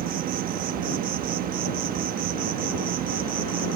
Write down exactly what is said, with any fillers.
(no speech)